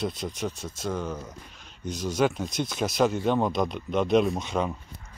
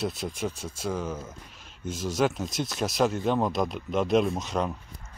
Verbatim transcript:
C, c, c, c, c. Izuzetne cicke, a sad idemo da, da delimo hranu.